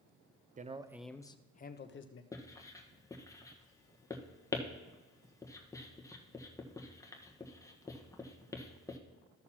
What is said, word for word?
General Ames handled his